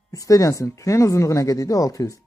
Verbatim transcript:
Üstə gəlsin. Tüneyin uzunluğu nə qədər idi? altı yüz.